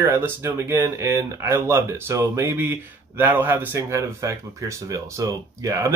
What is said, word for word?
I listened to him again and I loved it. So maybe that'll have the same kind of effect with Pierce the Veil. So yeah, I'm